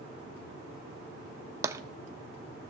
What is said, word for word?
(no speech)